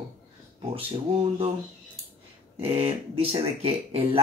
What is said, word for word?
por segundo. Eh, dice de que el